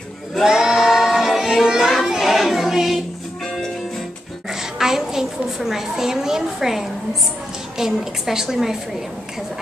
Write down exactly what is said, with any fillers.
Loving my family. I am thankful for my family and friends, and especially my freedom, because